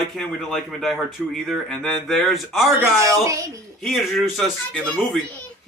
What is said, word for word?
like him. We didn't like him in Die Hard two either. And then there's Argyle. He introduced us in the movie.